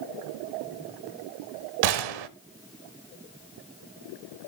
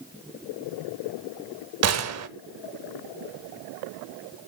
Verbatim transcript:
(no speech)